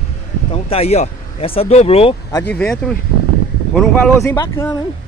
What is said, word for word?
Então tá aí, ó. Essa dobrou, Adventure, por um valorzinho bacana, hein?